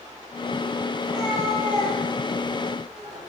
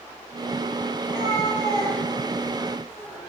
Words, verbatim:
(no speech)